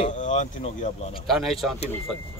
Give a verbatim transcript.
Antinok yablana. Šta neće Antinok sad?